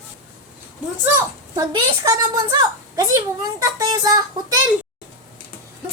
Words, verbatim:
Bunso! Magbihis ka na, Bunso! Kasi pupunta tayo sa hotel!